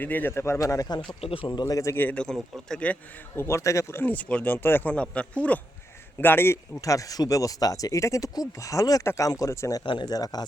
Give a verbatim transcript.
দিয়ে যেতে পারবেন। আর এখানে সব থেকে সুন্দর লেগেছে কি দেখুন উপর থেকে উপর থেকে পুরো নিচ পর্যন্ত এখন আপনার পুরো গাড়ি উঠার সুব্যবস্থা আছে। এটা কিন্তু খুব ভালো একটা কাম করেছেন এখানে যারা কাজ